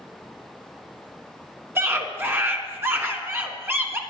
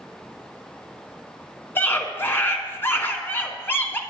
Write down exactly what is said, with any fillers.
(no speech)